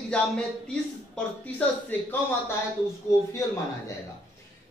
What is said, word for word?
Exam में तीस प्रतिशत से कम आता है तो उसको फेल माना जाएगा।